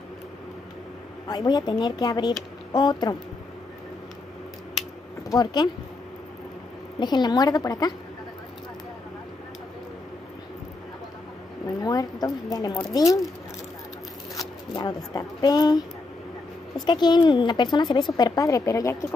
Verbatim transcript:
Hoy voy a tener que abrir otro. ¿Por qué? Déjenle muerdo por acá. Le muerdo, ya le mordí. Ya lo destapé. Es que aquí en la persona se ve súper padre, pero ya aquí